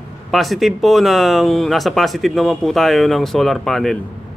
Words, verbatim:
Positive po ng, nasa positive naman po tayo ng solar panel.